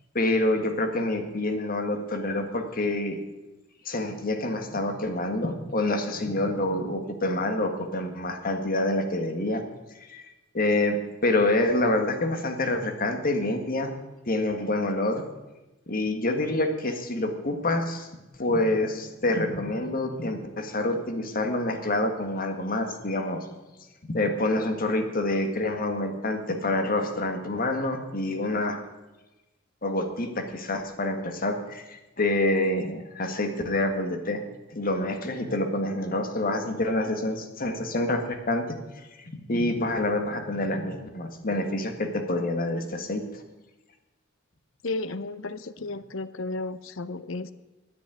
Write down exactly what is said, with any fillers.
pero yo creo que mi piel no lo toleró porque sentía que me estaba quemando, o no sé si yo lo ocupé mal, lo ocupé más cantidad de la que debía. Eh, pero es, la verdad que es bastante refrescante, limpia, tiene un buen olor y yo diría que si lo ocupas, pues te recomiendo empezar a utilizarlo mezclado con algo más, digamos. Eh, pones un chorrito de crema humectante para el rostro en tu mano y una gotita quizás para empezar de aceite de árbol de té. Lo mezclas y te lo pones en el rostro, vas a sentir una sensación refrescante y pues a la vez vas a tener los mismos beneficios que te podría dar este aceite. Sí, a mí me parece que ya creo que había usado este.